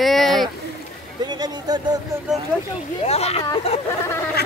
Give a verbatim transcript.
Tingin ka dito, doon, doon, doon.